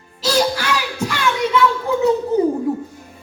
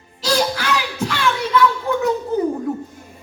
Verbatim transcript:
i-altari kaNkulunkulu